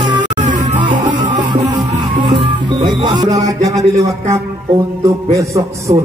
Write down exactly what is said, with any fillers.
Baiklah saudara, jangan dilewatkan untuk besok sore.